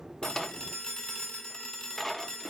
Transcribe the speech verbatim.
(no speech)